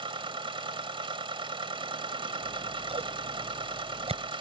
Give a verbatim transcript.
(no speech)